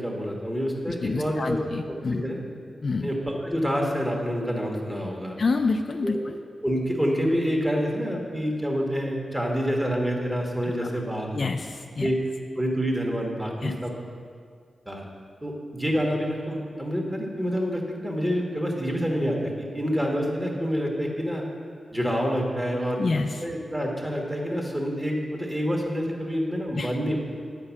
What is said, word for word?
क्या बोला था मुझे उसने जी, एक और उस्ताद जो जी। हुँ, थे, हुँ। ये पखड़ी उदास शायद आपने उनका नाम सुना होगा। हाँ, बिल्कुल, तो बिल्कुल। उनके उनके भी एक गाने थे ना कि क्या बोलते हैं, चाँदी जैसा रंग है तेरा, सोने हाँ, जैसे बाल, यस, एक यस, टुकड़ी तू ही धनवान बाकी यस। सब बेकार। तो ये गाना भी मेरे को अब मुझे पता नहीं क्यों मतलब मुझे लगता है कि ना मुझे कई बार ये भी समझ में नहीं आता कि इन गानों से ना क्यों मुझे लगता है कि ना जुड़ाव लगता है और यस। इतना अच्छा लगता है कि ना सुन एक मतलब एक बार सुनने से कभी इनमें ना मन नहीं